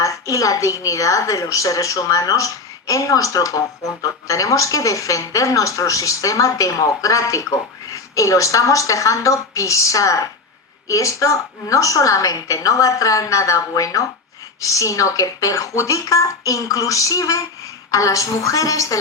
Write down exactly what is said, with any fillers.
y la dignidad de los seres humanos en nuestro conjunto. Tenemos que defender nuestro sistema democrático y lo estamos dejando pisar. Y esto no solamente no va a traer nada bueno, sino que perjudica inclusive a las mujeres de